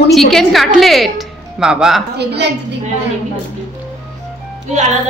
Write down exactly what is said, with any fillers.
chicken cutlet বাবা